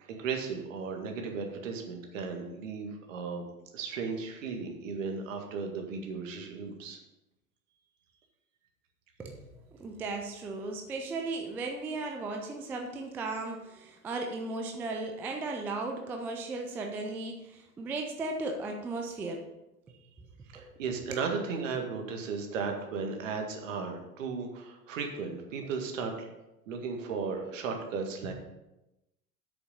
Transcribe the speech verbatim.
Aggressive or negative advertisement can leave a strange feeling even after the video resumes. That's true, especially when we are watching something calm or emotional and a loud commercial suddenly breaks that uh, atmosphere. Yes, another thing I have noticed is that when ads are too frequent, people start looking for shortcuts like